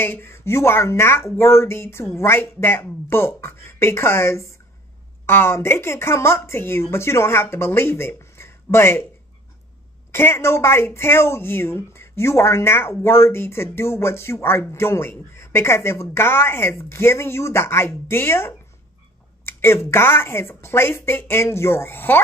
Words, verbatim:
you are not worthy to write that book, because um, they can come up to you, but you don't have to believe it. But can't nobody tell you you are not worthy to do what you are doing. Because if God has given you the idea, if God has placed it in your heart,